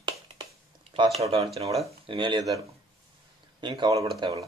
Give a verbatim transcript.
Flash out ஆனிச்சுன்னா கூட இது மேலேயே தான் இருக்கும். நீங்கள் கவலைப்பட தேவையில்ல.